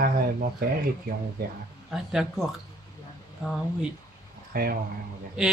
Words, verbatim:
réellement faire et puis on verra. Ah d'accord. Ah oui. Après on, on verra. Et